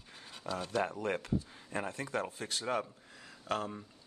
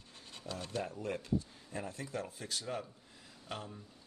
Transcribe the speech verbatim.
uh, that lip, and I think that'll fix it up. Um,